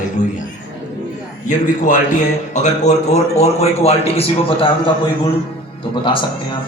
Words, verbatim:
Hallelujah. ये भी quality है। अगर और और और कोई क्वालिटी किसी को पता है उनका कोई गुण तो बता सकते हैं आप।